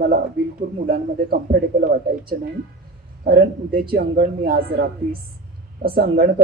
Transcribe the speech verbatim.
मला बिलकुल मुलांमध्ये कम्फर्टेबल वाटायचं नाही, कारण उद्याची अंगण मी आज राखीस असं अंगण